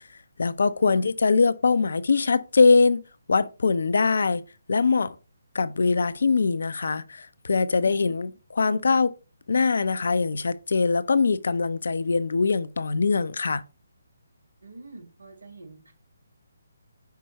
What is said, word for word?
แล้วก็ควรที่จะเลือกเป้าหมายที่ชัดเจนวัดผลได้และเหมาะกับเวลาที่มีนะคะเพื่อจะได้เห็นความก้าวหน้านะคะอย่างชัดเจนแล้วก็มีกำลังใจเรียนรู้อย่างต่อเนื่องค่ะอืมพอจะเห็น